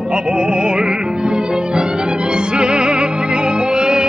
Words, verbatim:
a voi sempre